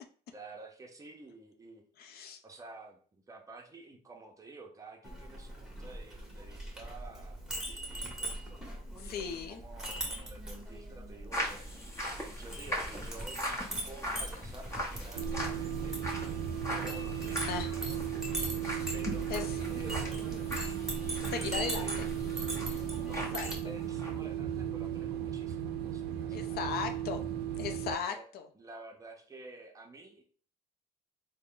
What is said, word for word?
La verdad es que sí, y, y, o sea, capaz y, y como te digo, cada quien tiene su punto de, de vista distinto. Por ejemplo, yo Sí, como, como deportista te digo que yo digo que yo no puedo fracasar realmente todos los días, ah, pero es seguir adelante. Exacto. totalmente sigo adelante, pero aprendo muchísimas cosas en ese momento. Exacto, exacto. La verdad es que a mí